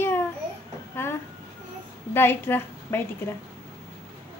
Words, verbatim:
దా ఇట్రా బయటికి రా